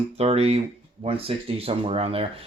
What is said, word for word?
thirty, one sixty, somewhere around there.